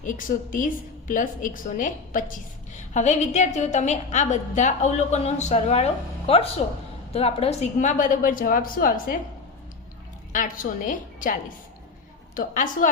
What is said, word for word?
એકસો ત્રીસ પ્લસ એકસો ને પચીસ. હવે વિદ્યાર્થીઓ તમે આ બધા અવલોકનનો સરવાળો કરશો તો આપણો સિગ્મા બરાબર જવાબ શું આવશે? આઠસો ને ચાલીસ. તો આ શું